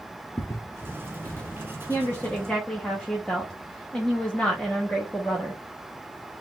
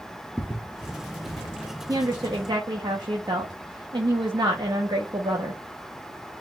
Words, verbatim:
He understood exactly how she had felt, and he was not an ungrateful brother.